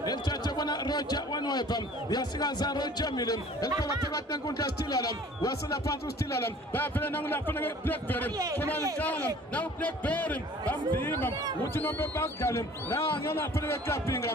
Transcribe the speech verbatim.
Enchacha wana Roger Wanwebam, Yasiganza Roger Milim, and Palatabatan Kunta Stilalam, Wasana Pantu Stilalam, Baperanam, Blackberry, Kunalan, now Blackberry, Bam Bimam, Wutinum Bagdalim, now Yana Palatabinga.